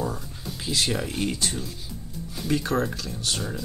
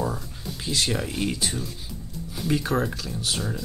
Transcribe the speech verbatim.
or P C I E to be correctly inserted.